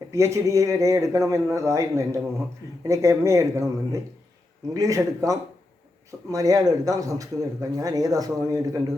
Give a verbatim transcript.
P H D വരെ എടുക്കണമെന്നതായിരുന്നു എൻ്റെ മോഹം. എനിക്ക് എം എ എടുക്കണമെന്നുണ്ട്. ഇംഗ്ലീഷ് എടുക്കാം, മലയാളം എടുക്കാം, സംസ്കൃതം എടുക്കാം. ഞാൻ ഏതാ സ്വാമി എടുക്കേണ്ടത്?